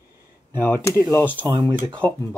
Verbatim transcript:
Now I did it last time with a cotton